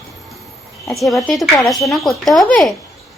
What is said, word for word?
আচ্ছা এবার তো একটু পড়াশোনা করতে হবে।